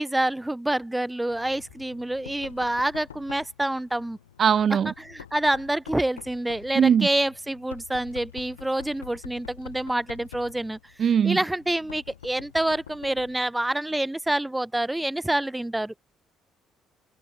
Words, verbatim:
పిజ్జాలు, బర్గర్‌లు, ఐస్ క్రీములు ఇవి బాగా కుమ్మేస్తా ఉంటాం. అవును. అది అందరికీ తెలిసిందే. లేదా హ్మ్. కేఎఫ్‌సి ఫుడ్స్ అని చెప్పి ఫ్రోజన్ ఫుడ్స్ నేను ఇంతకు ముందే మాట్లాడిన ఫ్రోజన్. హ్మ్. ఇలాంటివి మీకు ఎంతవరకు మీరు న వారంలో ఎన్ని సార్లు పోతారు? ఎన్ని సార్లు తింటారు?